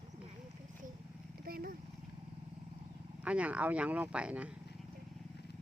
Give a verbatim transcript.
เอาอย่างเอาอย่างลงไปนะ